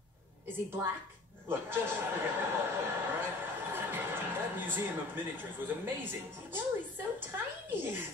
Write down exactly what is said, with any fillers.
Is he black? Look, just forget the whole thing, all right? That museum of miniatures was amazing. I know, he's so tiny.